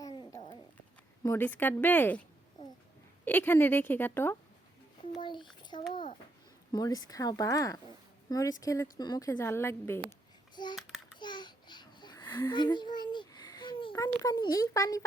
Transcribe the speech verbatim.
মরিচ কাটবে এখানে রেখে কাটো। মরিচ খাবা? মরিচ খেলে মুখে ঝাল লাগবে। পানি পানি এই পানি।